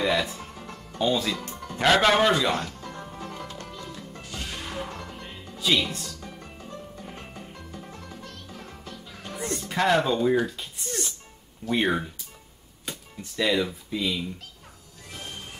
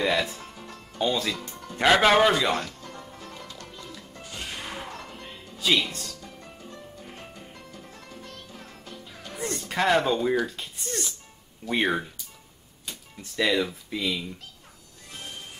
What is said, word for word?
That. Almost the entire power bar is gone. Jeez. This is kind of a weird... This is weird. Instead of being